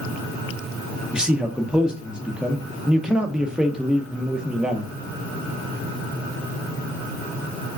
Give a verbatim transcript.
You see how composed he has become, and you cannot be afraid to leave him with me now.